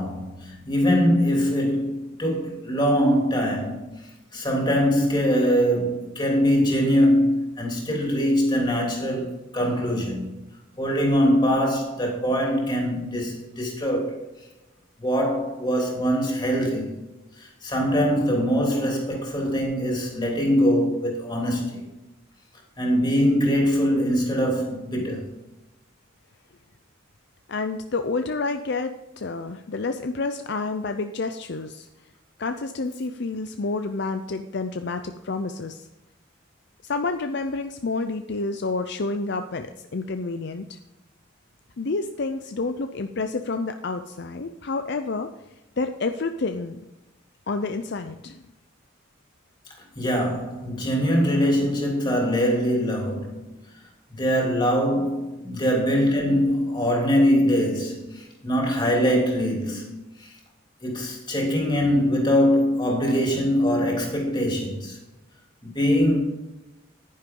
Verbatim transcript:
even if it took long time, sometimes ca- can be genuine and still reach the natural conclusion. Holding on past that point can dis- distort what was once healthy. Sometimes the most respectful thing is letting go with honesty and being grateful instead of bitter. And the older I get, uh, the less impressed I am by big gestures. Consistency feels more romantic than dramatic promises. Someone remembering small details or showing up when it's inconvenient. These things don't look impressive from the outside, however, they're everything on the inside. Yeah, genuine relationships are rarely loud. They are loud, they are built in ordinary days, not highlight reels. It's checking in without obligation or expectations. Being